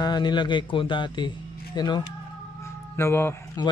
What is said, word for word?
uh, nilagay ko dati, yan o, nawa